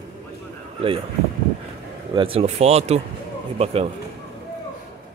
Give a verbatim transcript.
Olha aí, ó. Galera tirando foto. Que bacana.